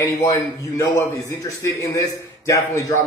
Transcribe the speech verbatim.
anyone you know of is interested in this, definitely drop